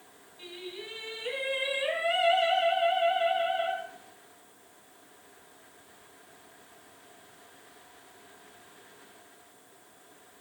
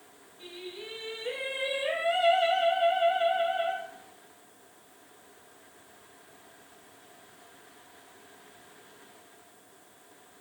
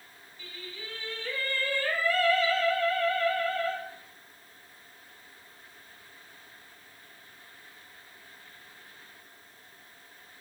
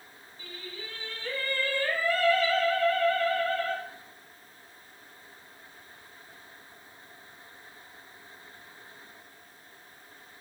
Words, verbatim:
(no speech)